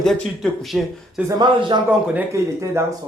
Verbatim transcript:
d'études te coucher. C'est seulement les gens qu'on connaît qu'il était dans son